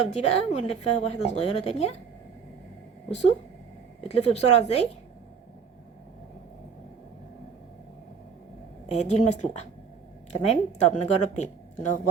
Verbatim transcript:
دي بقى ونلفها واحده صغيره تانية. بصوا بتلف بسرعه ازاي اهي، دي المسلوقه. تمام. طب نجرب تاني.